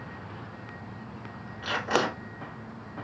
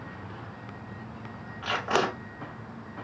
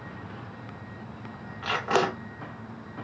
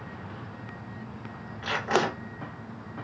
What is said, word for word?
(no speech)